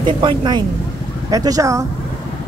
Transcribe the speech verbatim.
fifteen point nine. Ito siya, oh.